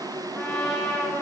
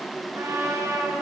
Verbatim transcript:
(no speech)